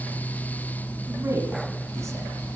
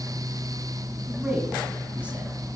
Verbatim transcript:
"Great," he said.